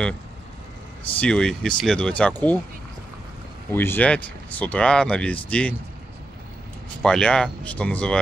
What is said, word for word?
силой исследовать Аку, уезжать с утра на весь день в поля, что называется.